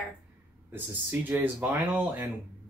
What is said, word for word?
This is C J's Vinyl, and